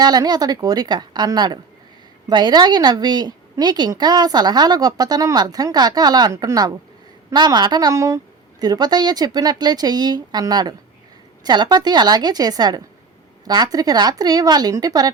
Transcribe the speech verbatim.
చేయాలని అతడి కోరిక అన్నాడు. బైరాగి నవ్వి, నీకింకా ఆ సలహాల గొప్పతనం అర్థం కాక అలా అంటున్నావు. నా మాట నమ్ము, తిరుపతయ్య చెప్పినట్లే చెయ్యి అన్నాడు. చలపతి అలాగే చేశాడు. రాత్రికి రాత్రి వాళ్ళ ఇంటి పెరట్లో